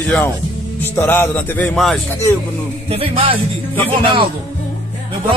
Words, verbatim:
Estourado na T V Imagem. Cadê eu? T V Imagem de Ronaldo. Meu brother.